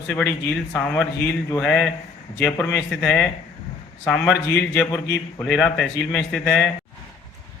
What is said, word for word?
सबसे बड़ी झील सांवर झील जो है जयपुर में स्थित है। सांवर झील जयपुर की फुलेरा तहसील में स्थित है।